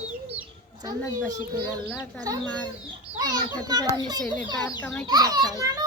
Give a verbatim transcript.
জান্নাতবাসী করে আল্লাহ, তার মার কামাই খাতে পারেনি ছেলে, কার কামাই কি দেখায়।